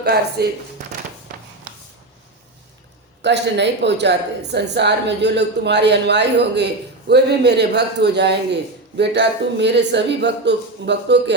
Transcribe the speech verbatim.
प्रकार से कष्ट नहीं पहुंचाते। संसार में जो लोग तुम्हारे अनुयायी होंगे वे भी मेरे भक्त हो जाएंगे। बेटा, तुम मेरे सभी भक्तों भक्तों के